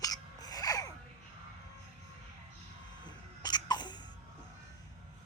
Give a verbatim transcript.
(no speech)